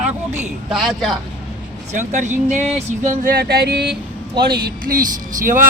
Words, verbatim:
આખો કી તાજા શંકરસિંહ ને સીઝન છે અત્યારે પણ એટલી સેવા